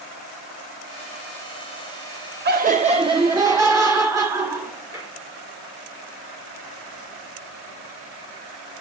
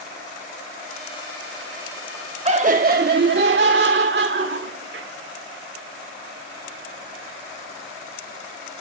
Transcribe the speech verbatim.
(no speech)